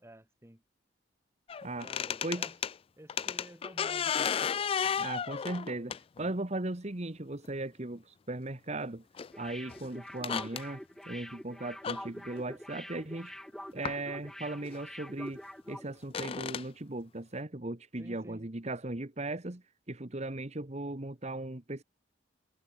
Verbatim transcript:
É, sim. Ah, pois... Esse é o bom. Ah, com certeza. Agora eu vou fazer o seguinte, eu vou sair aqui, vou pro supermercado. Aí quando for amanhã, eu entro em contato contigo pelo WhatsApp e a gente é, fala melhor sobre esse assunto aí do notebook, tá certo? Eu vou te pedir sim, algumas sim. indicações de peças e futuramente eu vou montar um P C.